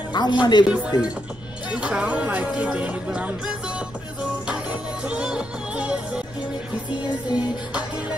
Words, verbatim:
I want it to stay. It sounds like it, Danny, but I'm...